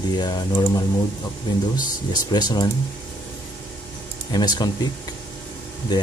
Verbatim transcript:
the uh, normal mode of Windows, just press run, msconfig, then